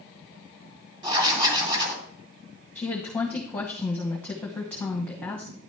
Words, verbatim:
She had twenty questions on the tip of her tongue to ask